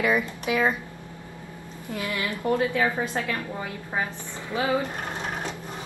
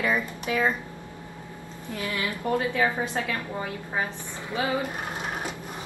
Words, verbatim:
there, and hold it there for a second while you press load.